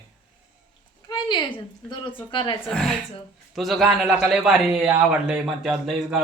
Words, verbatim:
काय नियोजन दररोज करायचं खायचं. तुझं गाणं लाका लय भारी आवडलंय, म्हणते लय